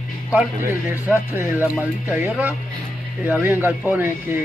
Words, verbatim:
Parte del desastre de la maldita guerra, eh, habían galpones que